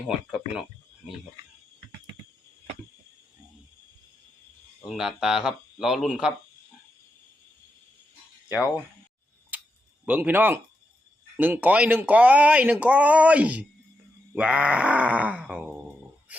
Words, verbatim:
หดครับพี่น้องนี่ครับตรงหน้าตาครับรอรุ่นครับเจ้าเบิ้งพี่น้องหนึ่งก้อยหนึ่งก้อยหนึ่งก้อยว้าว